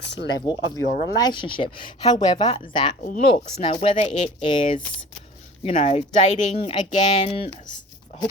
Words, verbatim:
next level of your relationship, however that looks. Now, whether it is, you know, dating again,